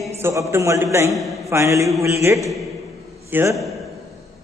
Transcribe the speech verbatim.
So after multiplying, finally we will get here